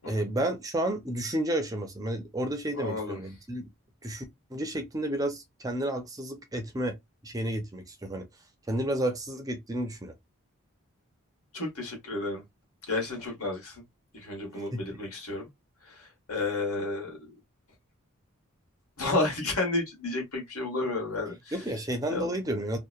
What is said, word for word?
Ee, ben şu an düşünce aşaması. Ben orada şey demek istiyorum. Anladım. Yani senin düşünce şeklinde biraz kendine haksızlık etme şeyine getirmek istiyorum. Hani kendine biraz haksızlık ettiğini düşünüyorum. Çok teşekkür ederim. Gerçekten çok naziksin. İlk önce bunu belirtmek istiyorum. Ee, vallahi kendim için diyecek pek bir şey bulamıyorum yani. Yok ya şeyden Ya, dolayı diyorum ya.